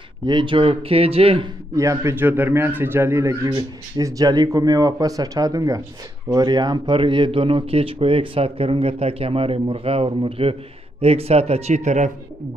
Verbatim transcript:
ये जो केज है यहाँ पे जो दरमियान से जाली लगी हुई, इस जाली को मैं वापस हटा दूंगा और यहाँ पर ये दोनों केज को एक साथ करूँगा ताकि हमारे मुर्गा और मुर्गे एक साथ अच्छी तरह